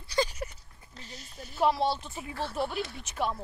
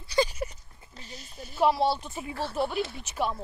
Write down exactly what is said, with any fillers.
Ko malo, toto by bol dobrý bič, kámo.